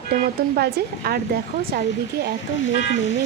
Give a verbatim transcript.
একটা মতন বাজে, আর দেখো চারিদিকে এত মেঘ নেমে